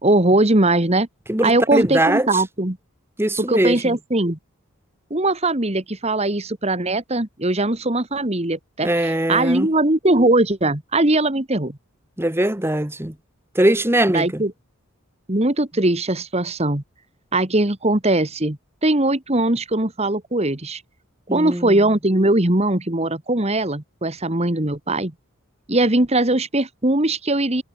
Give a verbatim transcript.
horror demais, né? Que Aí eu cortei brutalidade. contato, Isso porque eu pensei mesmo. assim, uma família que fala isso pra neta, eu já não sou uma família, né? Ali É, ela me enterrou já. Ali ela me enterrou. é verdade. Triste, né, Daí amiga? que muito triste a situação. Aí o que que acontece? Tem oito anos que eu não falo com eles. Quando foi Hum, ontem, o meu irmão que mora com ela, com essa mãe do meu pai, ia vir trazer os perfumes que eu iria